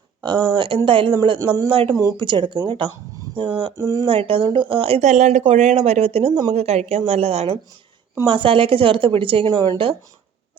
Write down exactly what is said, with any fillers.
എന്തായാലും നമ്മൾ നന്നായിട്ട് മൂപ്പിച്ചെടുക്കും കേട്ടോ, നന്നായിട്ട്. അതുകൊണ്ട് ഇതല്ലാണ്ട് കുഴയണ പരുവത്തിനും നമുക്ക് കഴിക്കാൻ നല്ലതാണ്. മസാലയൊക്കെ ചേർത്ത് പിടിച്ചേക്കണതുകൊണ്ട്